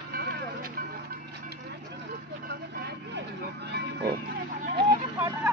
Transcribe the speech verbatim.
ও